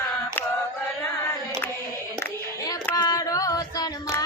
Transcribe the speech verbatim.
પગલા લેતી પાડોશણ